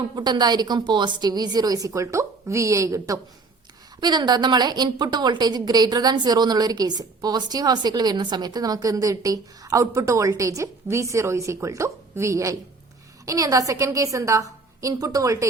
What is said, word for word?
Output എന്തായിരിക്കും? Positive. V zero is equal to V I കിട്ടും. അപ്പൊ ഇതെന്താ, നമ്മളെ input voltage greater than zero എന്നുള്ള ഒരു കേസ് പോസിറ്റീവ് ഹാഫ് സൈക്കിൾ വരുന്ന സമയത്ത് നമുക്ക് എന്ത് കിട്ടി? Output voltage V zero is equal to V I. ഇനി എന്താ സെക്കൻഡ് കേസ്? എന്താ, ഇൻപുട്ട് വോൾട്ടേജ്